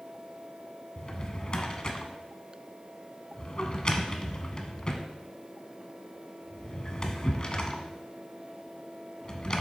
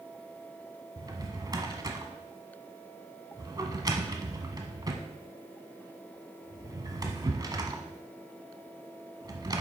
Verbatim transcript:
(no speech)